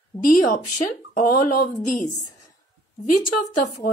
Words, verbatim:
D option, all of these. Which of the following